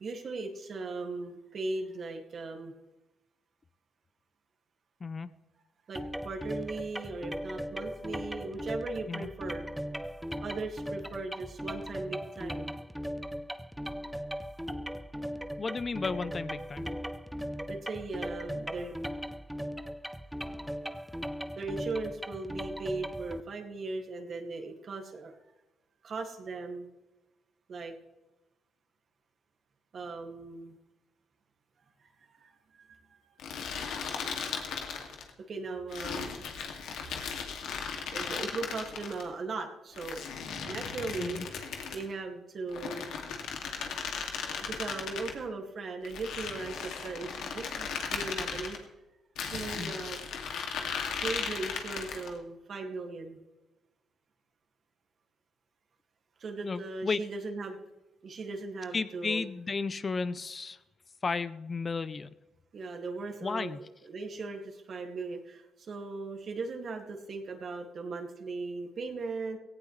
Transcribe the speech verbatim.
Usually it's um, paid like um, Mm-hmm. like quarterly or if not monthly, whichever you Mm-hmm. prefer. Others prefer just one time, big time. What do you mean by one time big time? Let's say uh, their their insurance will be paid for five years, and then it costs costs them like um, okay now um, it, it will cost them a, a lot. So naturally, Mm-hmm. they have to. Because uh, we also have a friend, and just realized that uh, if this is really happening, he uh, paid the insurance of five million, so that No, uh, she wait. doesn't have she doesn't have She to. paid the insurance five million. Yeah, the worth Why? of the insurance is five million, so she doesn't have to think about the monthly payment.